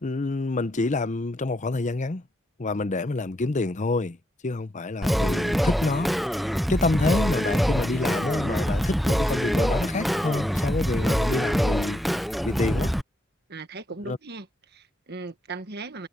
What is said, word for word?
Ừm, mình chỉ làm trong một khoảng thời gian ngắn và mình để mình làm kiếm tiền thôi, chứ hông phải là mình thích nó. Cái tâm thế mà bạn khi mà đi làm á là bạn thích một cái công việc nào đó nó khác hơn so với việc là bạn đi làm vì vì tiền á. À, thấy cũng đúng Nên ha. Ừm, tâm thế mà mình